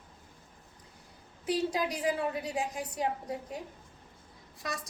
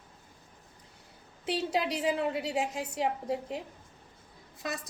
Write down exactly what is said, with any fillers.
তিনটা design already দেখাইছি আপনাদেরকে। ফার্স্ট